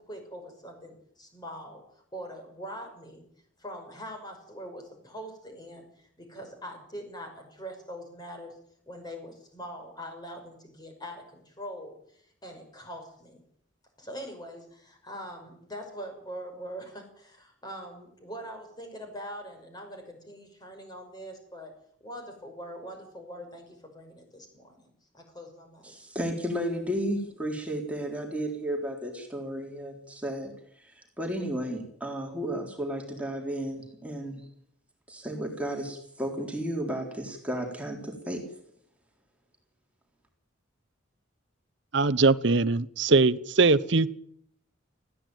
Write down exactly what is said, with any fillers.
quick over something small or to rob me from how my story was supposed to end because I did not address those matters when they were small. I allowed them to get out of control, and it cost me. So anyways, um, that's what we're, we're um, what I was thinking about, and, and I'm going to continue churning on this, but wonderful word, wonderful word. Thank you for bringing it this morning. I close my mic. Thank you, Lady D. Appreciate that. I did hear about that story. Yeah, it's sad. But anyway, uh, who else would like to dive in and say what God has spoken to you about this God kind of faith? I'll jump in and say say a few